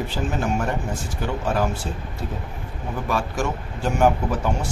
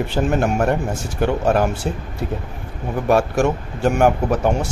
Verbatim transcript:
Description में number है, message करो आराम से, ठीक है, वहाँ पे बात करो। जब मैं आपको बताऊँगा